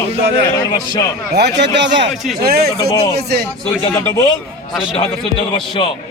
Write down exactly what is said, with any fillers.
চোদ্দ হাজার চোদ্দ হাজার বল চোদ্দ হাজার চোদ্দ হাজার পাঁচশো